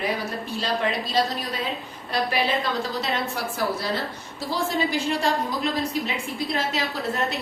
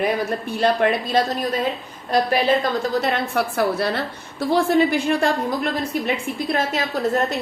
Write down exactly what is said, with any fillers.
मतलब पीला पड़े, पीला तो नहीं होता है, पेलर का मतलब होता है रंग फक्सा हो जाना, तो वो असल में पेशेंट होता है। आप हीमोग्लोबिन उसकी ब्लड सीपी कराते हैं, आपको नजर आता है